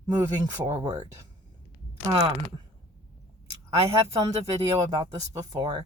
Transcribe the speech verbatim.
moving forward. Um, I have filmed a video about this before.